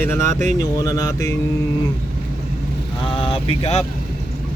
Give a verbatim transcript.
na natin yung una nating uh, pick up.